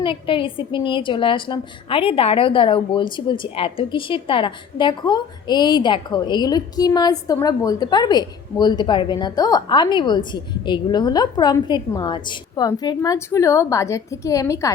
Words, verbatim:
একটা রেসিপি নিয়ে চলে আসলাম। আরে দাঁড়াও দাঁড়াও বলছি বলছি এত কিসের তারা? দেখো এই দেখো এগুলো কি মাছ তোমরা বলতে পারবে? বলতে পারবে না তো আমি বলছি, এগুলো হলো পমফ্রেট মাছ। পমফ্রেট মাছগুলো বাজার থেকে আমি